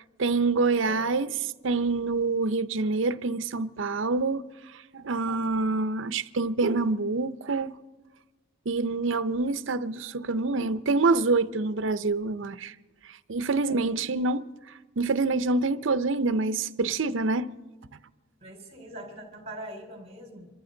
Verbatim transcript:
Tem em Goiás, tem no Rio de Janeiro, tem em São Paulo, ah, acho que tem em Pernambuco e em algum estado do sul que eu não lembro. Tem umas oito no Brasil, eu acho. Infelizmente não, infelizmente não tem todos ainda, mas precisa, né? Precisa, aqui na Paraíba mesmo.